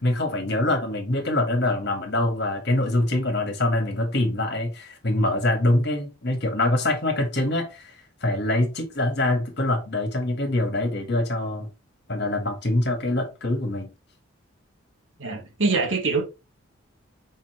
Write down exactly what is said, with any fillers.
mình không phải nhớ luật mà mình biết cái luật đó là nằm ở đâu và cái nội dung chính của nó để sau này mình có tìm lại ấy, mình mở ra đúng cái cái kiểu nói có sách mách có chứng ấy, phải lấy trích dẫn ra từ cái luật đấy trong những cái điều đấy để đưa cho gọi là làm bằng chứng cho cái luận cứ của mình. Yeah. Cái dạy cái kiểu